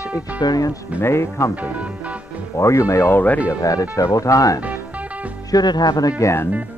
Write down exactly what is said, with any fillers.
experience may come to you, or you may already have had it several times. Should it happen again,